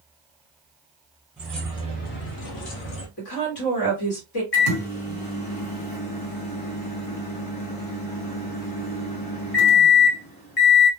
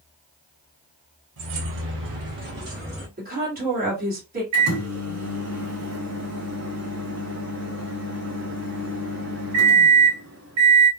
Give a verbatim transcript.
The contour of his face.